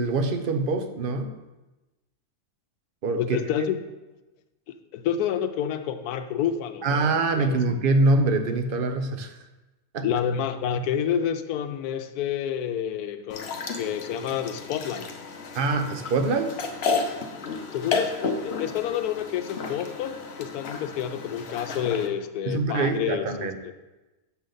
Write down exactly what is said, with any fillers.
El Washington Post, ¿no? Porque... Lo que está Tú estás hablando que una con Mark Ruffalo. Ah, me equivoqué el nombre, tenés toda la razón. La, de, la que dices es con este, con, que se llama The Spotlight. Ah, ¿Spotlight? Están dándole una que es en Boston, que están investigando como un caso de este, padres. Este,